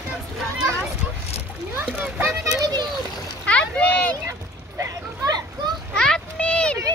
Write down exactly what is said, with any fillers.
Admin! Admin!